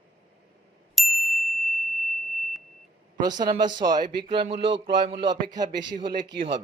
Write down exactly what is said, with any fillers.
প্রশ্ন নাম্বার ছয়, বিক্রয় মূল্য ক্রয় মূল্য অপেক্ষা বেশি হলে কি হবে?